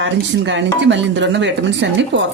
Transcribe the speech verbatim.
ఆరించిన కాడి నుంచి మళ్ళీ ఇందులో ఉన్న విటమిన్స్ అన్ని పోతాయి.